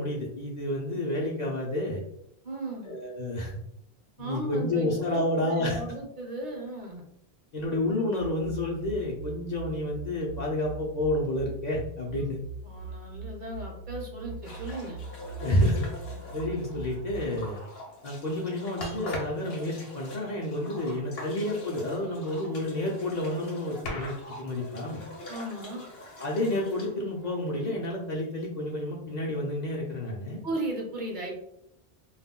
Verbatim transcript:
புரியுது. இது வந்து வேலைக்கு ஆவாது. ம். நீ ஆமாங்க. கொஞ்சம் உஷாராவுடா. இப்படித்தான் என்ன வகுத்துது. ம். என்னுடைய உள்ளுணர்வு வந்து சொல்லுது, கொஞ்சம் நீ வந்து பாதுகாப்பா போகணும் போல இருக்கே அப்படின்னு. ஆ நல்லதாங்க. அப்பவே சொல்லுச்சு. சொல்லுங்க. சரின்னு சொல்லிட்டு, நான் கொஞ்சம் கொஞ்சமா வந்து நகர முயற்சி பண்றேன். ஆனா எனக்கு வந்து என்ன தள்ளியே போகுது. அதாவது நம்ம வந்து ஒரு நேர்கோட்ல வரணும்னு வச்சுக்கோங்க புத்திமதிங்களா? ஆமா. அதே நேர்கோட்டுல திரும்ப போக முடியல. என்னால தள்ளி தள்ளி கொஞ்சம் கொஞ்சமா பின்னாடி வந்துகின்னே இருக்கிறேன் நானு. புரியுது, புரியுது. ஐ